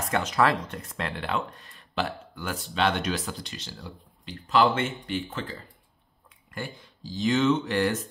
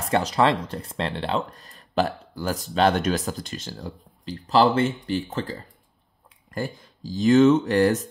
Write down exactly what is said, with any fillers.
Pascal's triangle to expand it out, but let's rather do a substitution. It'll be probably be quicker. Okay, u is